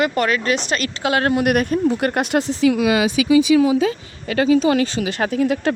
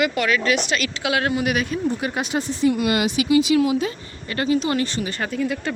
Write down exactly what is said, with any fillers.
পরের ড্রেসটা ইট কালারের মধ্যে দেখেন, বুকের কাজটা আছে সিকুয়েন্সির মধ্যে, এটা কিন্তু অনেক সুন্দর, সাথে কিন্তু একটা